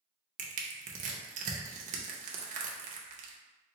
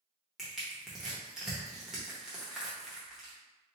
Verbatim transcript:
(no speech)